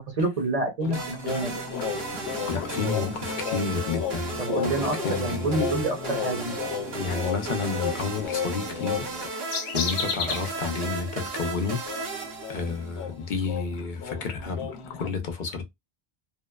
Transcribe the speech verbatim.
تفاصيله كلها اكنك بتتكلم. كتير جدا. طب قول لنا اكتر، يعني قول لي قول لي اكتر حاجه. يعني مثلا من أول صديق ليك إن أنت اتعرفت عليه إن أنت تكونه، آه، دي فاكرها بكل تفاصيلها.